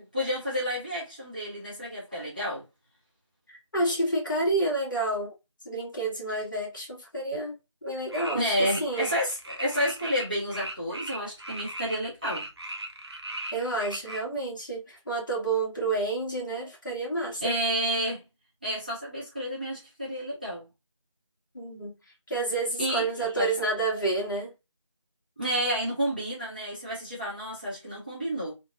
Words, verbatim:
Podiam fazer live action dele, né? Será que ia ficar legal? Acho que ficaria legal. Os brinquedos em live action ficaria bem legal. É, assim. é, só, é só escolher bem os atores, eu acho que também ficaria legal. Eu acho, realmente. Um ator bom pro Andy, né? Ficaria massa. É, é só saber escolher também acho que ficaria legal. Uhum. Que às vezes escolhe os atores nada a ver, né? É, aí não combina, né? Aí você vai assistir e fala, nossa, acho que não combinou.